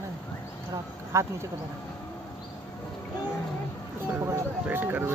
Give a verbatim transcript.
थोड़ा हाथ नीचे कर लेना। पेट कर